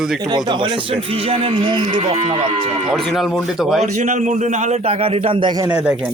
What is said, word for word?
যদি একটু বলতেন হলস্টেইন ফ্রিজিয়ানের মুন্ডি বকনা বাচ্চা অরিজিনাল মুন্ডি তো ভাই অরিজিনাল মুন্ডি না হলে টাকা রিটার্ন দেখে না দেখেন